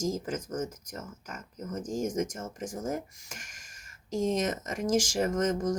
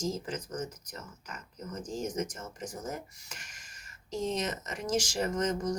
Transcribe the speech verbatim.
дії призвели до цього. Так, його дії до цього призвели. І раніше ви були